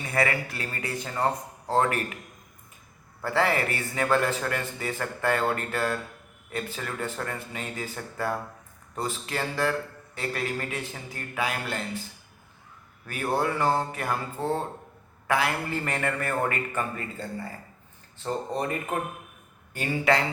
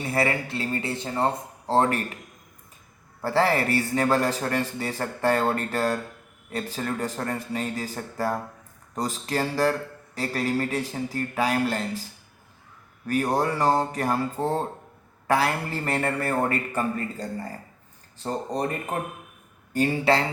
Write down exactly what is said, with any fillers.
Inherent limitation of audit, पता है, reasonable assurance दे सकता है ऑडिटर, एब्सोल्यूट एश्योरेंस नहीं दे सकता। तो उसके अंदर एक लिमिटेशन थी टाइमलाइंस। वी ऑल नो कि हमको टाइमली मैनर में ऑडिट कंप्लीट करना है। सो ऑडिट को इन टाइम